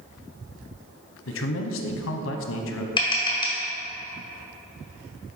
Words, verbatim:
The tremendously complex nature of